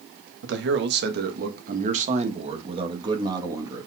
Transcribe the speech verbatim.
But the Herald said that it looked a mere signboard without a good motto under it.